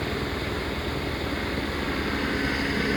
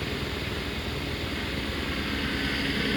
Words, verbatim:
(no speech)